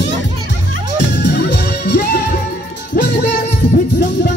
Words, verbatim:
Yeah, wanna dance with somebody.